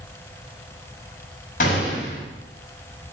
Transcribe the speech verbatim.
(no speech)